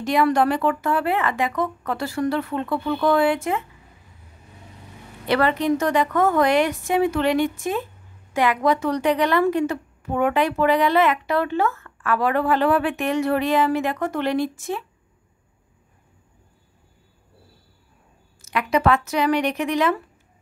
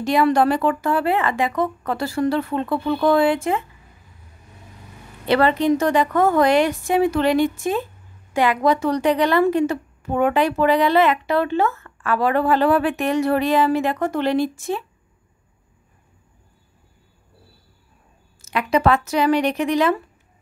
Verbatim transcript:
Medium দমে করতে হবে। আর দেখো কত সুন্দর ফুলকো ফুলকো হয়েছে। এবার কিন্তু দেখো হয়ে এসছে, আমি তুলে নিচ্ছি। তো একবার তুলতে গেলাম কিন্তু পুরোটাই পড়ে গেল, একটা উঠলো। আবারও ভালোভাবে তেল ঝরিয়ে আমি দেখো তুলে নিচ্ছি। একটা পাত্রে আমি রেখে দিলাম।